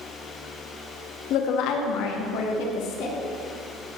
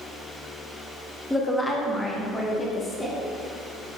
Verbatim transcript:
Look alive, Mario, or you'll get the stick.